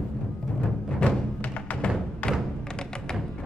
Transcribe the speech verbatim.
(no speech)